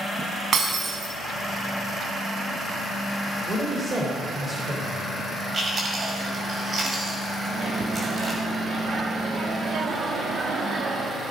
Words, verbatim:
What did he say, Mister Big?